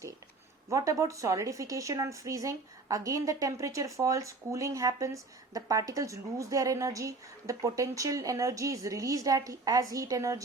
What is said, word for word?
state. What about solidification on freezing? Again, the temperature falls, cooling happens, the particles lose their energy, the potential energy is released at, as heat energy.